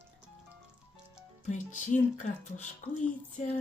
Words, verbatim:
Печінка тушкується.